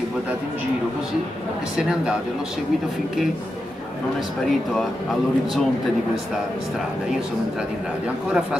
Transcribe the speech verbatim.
Guardato in giro così e se n'è andato e l'ho seguito finché non è sparito all'orizzonte di questa strada. Io sono entrato in radio. Ancora fra